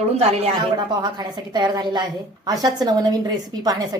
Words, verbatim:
तळून झालेले आहे. वडापाव हा खाण्यासाठी तयार झालेला आहे. अशाच नवनवीन रेसिपी पाहण्यासाठी